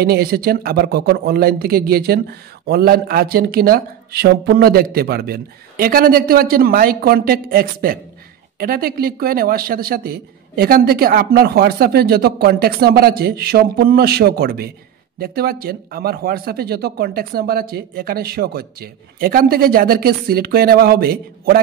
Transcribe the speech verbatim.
এনে এসেছেন, আবার কখন অনলাইন থেকে গিয়েছেন, অনলাইন আছেন কিনা সম্পূর্ণ দেখতে পারবেন। এখানে দেখতে পাচ্ছেন মাই কন্ট্যাক্ট এক্সপেক্ট, এটাতে ক্লিক করে নেওয়ার সাথে সাথে এখান থেকে আপনার হোয়াটসঅ্যাপের যত কন্ট্যাক্ট নাম্বার আছে সম্পূর্ণ শো করবে। দেখতে পাচ্ছেন আমার হোয়াটসঅ্যাপে যত কন্ট্যাক্ট নাম্বার আছে এখানে শো করছে। এখান থেকে যাদেরকে সিলেক্ট করে নেওয়া হবে ওরা